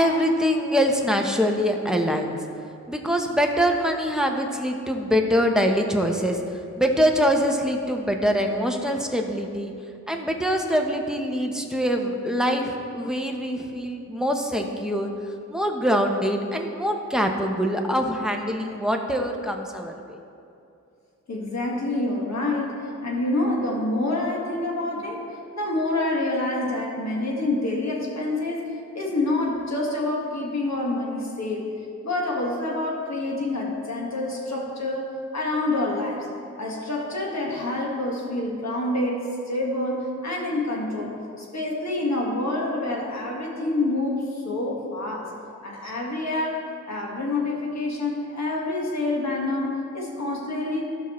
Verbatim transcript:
everything else naturally aligns. Because better money habits lead to better daily choices, better choices lead to better emotional stability, and better stability leads to a life where we feel more secure, more grounded, and more capable of handling whatever comes our way. Exactly, you're right. And you know, the more I think about it, the more I realize that managing daily expenses is not just about keeping our money safe, but also about creating a gentle structure around our lives. A structure that helps us feel grounded, stable, and in control, especially in a world where everything moves so fast and every app, every notification, every sale banner is constantly